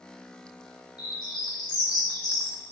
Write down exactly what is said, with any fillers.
(no speech)